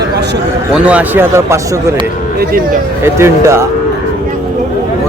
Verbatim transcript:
উনআশি হাজার পাঁচশো করে এই তিনটা এই তিনটা